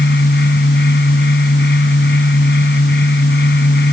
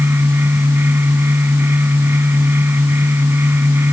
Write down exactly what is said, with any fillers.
(no speech)